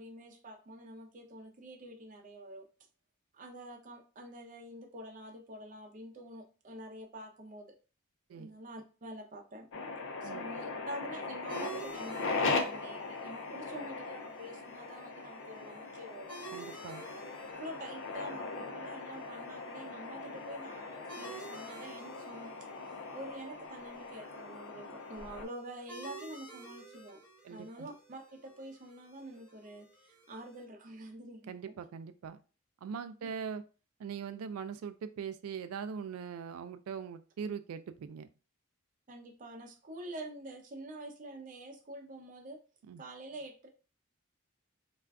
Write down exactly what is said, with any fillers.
Image பார்க்கும்போது நமக்கே தோணும். கிரியேட்டிவிட்டி நிறைய வரும். அந்த கம் அந்த இத இது போடலாம், அது போடலாம் அப்படின்னு தோணும். நெறைய பார்க்கும்போது. ம். அதனால அந்த வேல பார்ப்பேன். ஸோ நான் வந்து இப்போ நமக்கு பிடிச்சவங்ககிட்ட நம்ம பேசினா தான் வந்து நமக்கு ஒரு நம்பிக்கை வரும். கண்டிப்பா. அவ்ளோ டைட்டா நம்ம ஃப்ரெண்ட்லாம் எல்லாம் பண்ணா கூட எங்க அம்மாகிட்ட போய் நான் ஃப்ரீயா சொன்னா தான் எனக்கு சொன்ன ஒரு எனக்கு தன்னம்பிக்கை இருக்கும் நம்மளுக்கு. நம்ம அவ்வளோவா எல்லாத்தையும் நம்ம சமாளிச்சுருவோம். கண்டிப்பா. ஆனாலும் அம்மாகிட்ட போய் சொன்னா தான் நமக்கு ஒரு ஆறுதல் இருக்க மாதிரி கண்டிப்பா, இருக்கும். கண்டிப்பா. அம்மாகிட்ட நீங்க வந்து மனசு விட்டு பேசி ஏதாவது ஒண்ணு அவங்ககிட்ட உங்க தீர்வு கேட்டுப்பீங்க. கண்டிப்பா. நான் ஸ்கூல்ல இருந்த சின்ன வயசுல இருந்தே ஸ்கூல் போம்போது ம். காலையில எட்டு